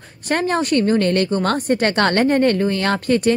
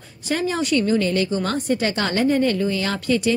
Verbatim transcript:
ရှမ်းမြောက်ရှိမြို့နယ်လေးခုမှာစစ်တပ်ကလက်နက်နဲ့လူအင်အားဖြည့်